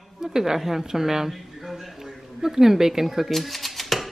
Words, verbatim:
Look at that handsome man. Look at him baking cookies.